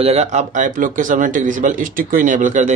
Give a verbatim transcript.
हो जाएगा। अब आप लोग के सामने टेक्निसिबल स्टिक को इनेबल कर देंगे।